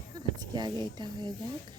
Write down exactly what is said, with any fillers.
আজকে আগে এটা হয়ে যাক।